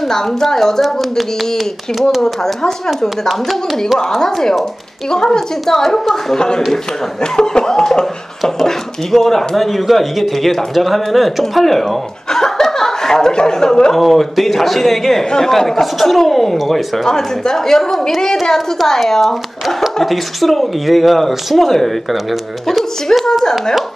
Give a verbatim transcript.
남자 여자분들이 기본으로 다들 하시면 좋은데 남자분들이 이걸 안 하세요. 이거 하면 진짜 효과가 다른데. 이렇게 하지 않나요? 이거를 안 한 이유가 이게 되게 남자가 하면은 쪽팔려요. 아, 이렇게 하시다고요? 어, 내 자신에게 약간 그 쑥스러운 거가 있어요. 아, 진짜요? 네. 여러분, 미래에 대한 투자예요. 되게 쑥스러운, 이래가 숨어서 해요, 그러니까 남자들은. 보통 집에서 하지 않나요?